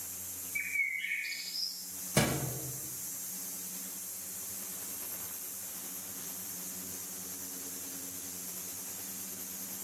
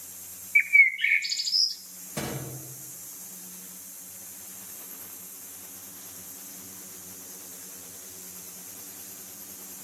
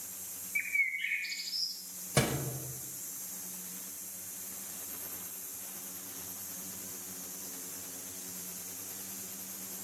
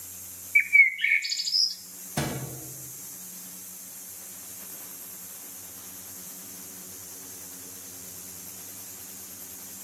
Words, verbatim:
(no speech)